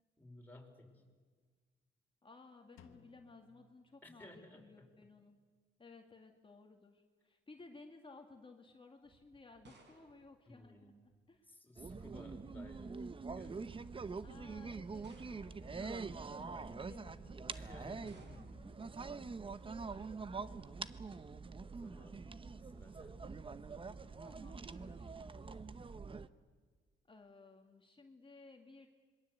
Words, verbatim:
Rafting. Aa, ben onu bilemezdim. Adını çok nadir duyuyorum ben onun. Evet, evet, doğrudur. Bir de denizaltı dalışı var. O da şimdi geldi aklıma ama yok yani. Scuba diving. 아, 너이 새끼야, 여기서 이게, 이거 어떻게 이렇게 에이, 여기서 같이. 에이, 나 사장님이 왔잖아. 그러니까 막, 못 줘. 무슨, 이게 맞는 거야? Ee, şimdi bir